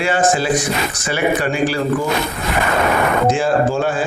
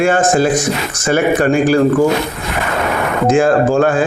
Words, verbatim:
Select select करने के लिए उनको दिया बोला है।